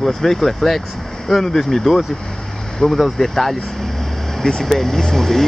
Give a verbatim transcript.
Veículo Flex, ano dois mil e doze. Vamos aos detalhes desse belíssimo veículo.